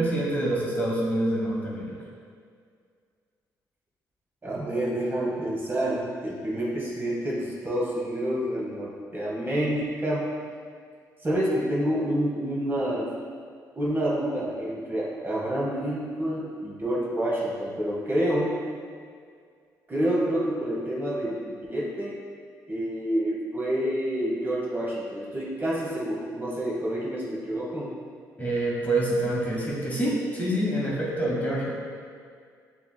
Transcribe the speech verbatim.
presidente de los Estados Unidos de Norteamérica? A ver, déjame pensar. El primer presidente de los Estados Unidos de Norteamérica. Sabes que tengo un- una, una duda entre Abraham Lincoln y George Washington, pero creo, creo, creo que por el tema del billete eh, fue George Washington. Estoy casi seguro. No sé, corrígeme si me equivoco. Eh, pues te tengo que decir que sí, sí, sí, en efecto, George.